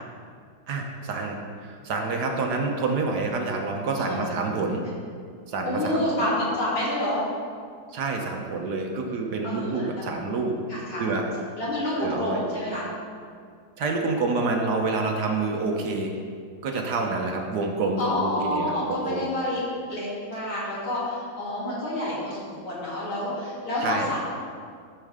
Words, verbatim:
อา สั่ง สั่งเลยครับ ตอนนั้นทนไม่ไหวอะครับ อยากลองก็สั่งมา สาม ผล สั่งโอ้ มา สาม ผสล าม สาม เม็ดเลยเหรอ? ใช่ สาม ผลเลย ก็คือเป็นเอลูก ๆ แบบ อ สาม ลูก คเ่ผะ ือก ๆ แล้วเป็นลูกเผกือกลเอาไว้ ม ๆ ใช่ไหมคะ? ใช้ลูกกลม ๆ ประมาณเรา เวลาเราทำมือโอเค ก็จะเท่านั้นแหละครับ วงกลม อ๋อ คือโอเคครับ วก็ไม่ได้งกลม ว่า ล เล็กมาก แล้วก็ อ๋อ มันก็ใหญ่พอสมควรเนาะ แล้ว แล้วใชพอสั่ ่ง